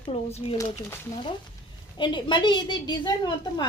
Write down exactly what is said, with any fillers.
Close వ్యూలో చూస్తున్నారా. And మళ్ళీ ఇది డిజైన్ మొత్తం